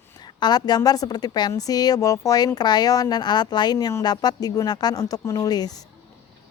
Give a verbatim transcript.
Alat gambar seperti pensil, ballpoint, krayon, dan alat lain yang dapat digunakan untuk menulis.